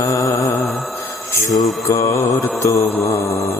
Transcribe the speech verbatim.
শুকর তোমার।